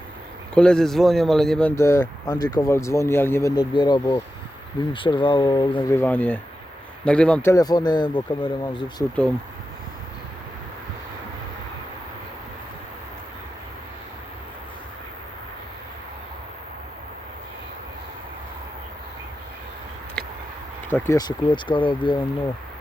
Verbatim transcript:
Koledzy dzwonią, ale nie będę, Andrzej Kowal dzwoni, ale nie będę odbierał, bo by mi przerwało nagrywanie. Nagrywam telefonem, bo kamerę mam zepsutą. Takie jeszcze kółeczka robię, no.